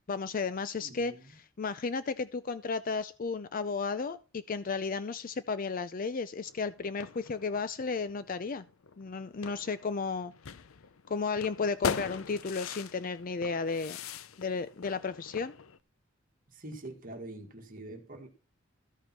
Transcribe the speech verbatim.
Vamos, y además es que imagínate que tú contratas un abogado y que en realidad no se sepa bien las leyes. Es que al primer juicio que va se le notaría. No, no sé cómo, cómo alguien puede comprar un título sin tener ni idea de, de, de la profesión. Sí, sí, claro, inclusive por,